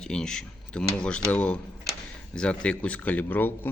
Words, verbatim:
інші. Тому важливо взяти якусь калібровку.